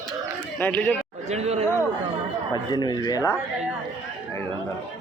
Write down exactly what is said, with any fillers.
ఎట్లా చెప్పు పద్దెనిమిది వేల ఐదు వందలు